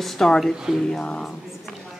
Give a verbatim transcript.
started the uh,